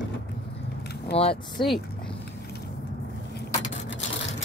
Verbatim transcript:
Let's see.